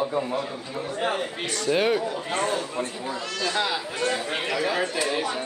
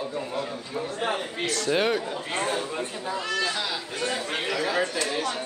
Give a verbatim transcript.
Welcome, welcome. Sir. Happy birthday,